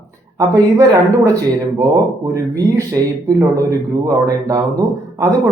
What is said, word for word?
അപ്പൊ ഇവ രണ്ടും കൂടെ ചേരുമ്പോൾ ഒരു വി ഷേപ്പിലുള്ള ഒരു ഗ്രൂവ് അവിടെ ഉണ്ടാവുന്നു. അതുകൊണ്ട്